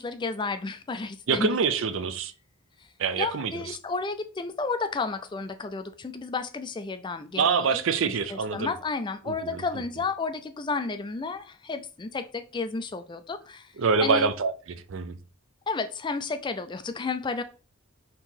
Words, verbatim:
gezerdim para Yakın mı istemiş yaşıyordunuz? Yani Ya, yakın eee, mıydınız? işte, oraya gittiğimizde orada kalmak zorunda kalıyorduk. Çünkü biz başka bir şehirden A! geliyorduk Başka şehir, ister istemez. anladım. Aynen. Hı hı, Orada hı kalınca hı. oradaki kuzenlerimle hepsini tek tek gezmiş oluyorduk. Öyle bayram Hani tatili. Hı hı. Evet, hem şeker alıyorduk hem para